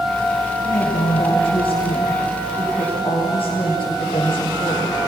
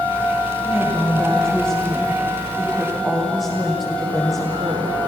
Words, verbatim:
May God add to his care, equip all his limbs with the ends of hope,